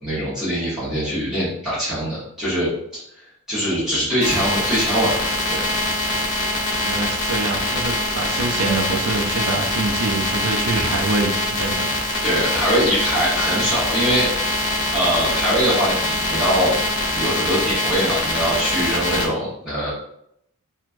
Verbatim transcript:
那种自定义房间去练打枪的，就是就是只是对枪对枪玩的，对。原来是这样，就是打休闲的，不是去打竞技，不是去排位之类的。对，排位也排很少，因为呃排位的话，你你要有很多点位嘛，你要去扔那种呃